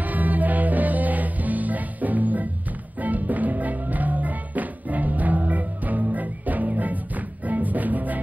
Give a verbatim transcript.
(no speech)